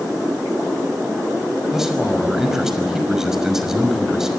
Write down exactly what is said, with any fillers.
Most of all, our interest in heat resistance is uncoercive.